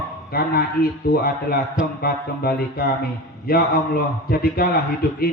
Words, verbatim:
karena itu adalah tempat kembali kami. Ya Allah, jadikanlah hidup ini